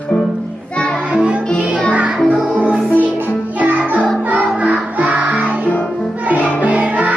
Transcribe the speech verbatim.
Залюбки матусі, я допомагаю.